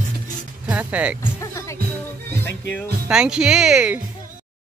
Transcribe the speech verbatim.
Perfect. Thank you. Thank you.